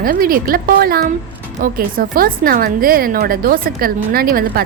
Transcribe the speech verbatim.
வீடியோக்குள்ளே போகலாம். Okay, so first நான் வந்து என்னோடய தோசைக்கல் முன்னாடி வந்து பார்த்தீங்கன்னா